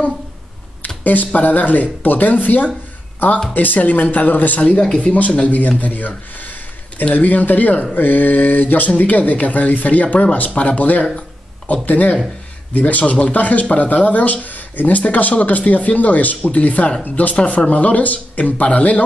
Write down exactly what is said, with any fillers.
es para darle potencia a ese alimentador de salida que hicimos en el vídeo anterior. En el vídeo anterior eh, ya os indiqué de que realizaría pruebas para poder obtener diversos voltajes para taladros. En este caso lo que estoy haciendo es utilizar dos transformadores en paralelo